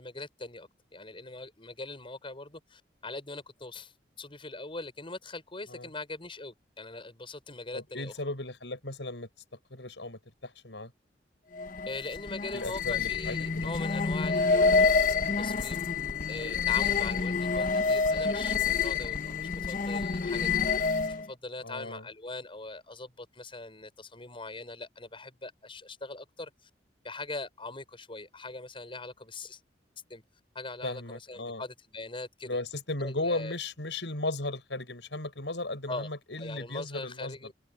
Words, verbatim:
مجالات تانية أكتر، يعني لإن م مجال المواقع برضه على قد ما أنا كنت مبسوط بيه في الأول، لكنه مدخل كويس، لكن آه. ما عجبنيش أوي، يعني أنا اتبسطت بمجالات طب إيه تانية أخرى. السبب اللي خلّاك مثلًا ما تستقرش أو ما ترتاحش معاه؟ آآ لإن مجال إيه الأسباب المواقع اللي فيه بتحركك؟ نوع من أنواع التصميم، آآ التعامل مع الوان ألوان كتير، أنا مش من النوع دوّة، مش بافضّل الحاجة دي، مش بافضّل إن أنا أتعامل آه. مع ألوان أو أضبّط مثلًا تصاميم معيّنة، لأ، أنا باحب أش أشتغل أكتر في حاجة عميقة شوية، حاجة مثلًا ليها علاقة بالسيستم، حاجة ليها علاقة فاهمك مثلًا آه. بقاعدة البيانات اللي هو كده. السيستم أنا من جوّه ال مش مش المظهر الخارجي، مش هَمّك المظهر قد ما آه، هَمّك إيه اللي يعني المظهر بيظهر الخارجي المصدر.